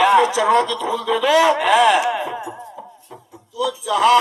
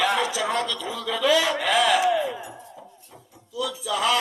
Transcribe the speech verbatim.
चरणों की धूल दे दो तो जहां